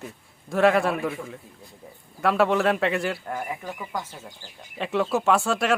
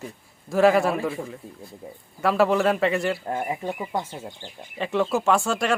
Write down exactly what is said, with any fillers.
সত্যি ধরে রাখা যান ধরে ফেলে দামটা বলে দেন প্যাকেজের এক লক্ষ পাঁচ হাজার টাকা এক লক্ষ পাঁচ হাজার টাকার